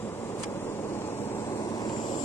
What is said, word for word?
(no speech)